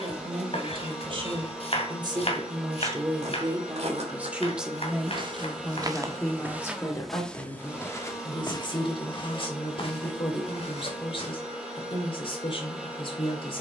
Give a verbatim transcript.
Remember, we came to show in secret he marched away the great body of his troops in the night to a point about three miles further up the river, and he succeeded in passing the day before the Emperor's forces had any suspicion of his real design.